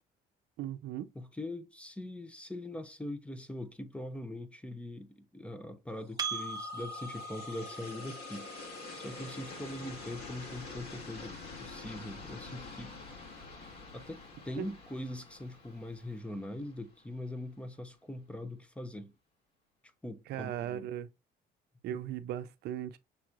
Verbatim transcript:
Uhum. Porque se, se ele nasceu e cresceu aqui, provavelmente ele, a, a parada que ele deve sentir falta deve ser algo daqui. Só que eu sinto que ao mesmo tempo eu não sinto tanta coisa possível. Eu sinto que até tem coisas que são tipo mais regionais daqui, mas é muito mais fácil comprar do que fazer. Tipo, quando. Cara, eu ri bastante.